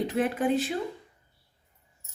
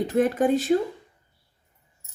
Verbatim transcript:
મીઠું એડ કરીશું.